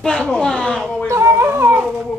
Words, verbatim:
Papa!